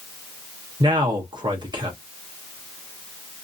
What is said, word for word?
"Now," cried the cat.